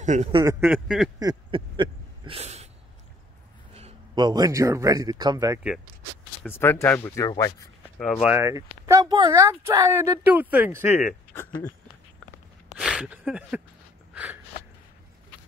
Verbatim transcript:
Well, when you're ready to come back in and spend time with your wife, I'm like, don't worry, I'm trying to do things here.